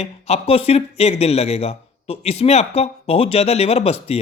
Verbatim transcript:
आपको सिर्फ एक दिन लगेगा। तो इसमें आपका बहुत ज़्यादा लेबर बचती है।